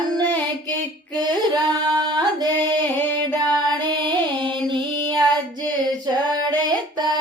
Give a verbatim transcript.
ਨੇ ਕਿਕਰਾਂ ਦੇ ਡਾਣੇ ਨੀ ਅੱਜ ਛੜੇ